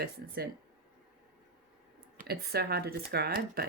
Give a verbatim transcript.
person. It's so hard to describe, but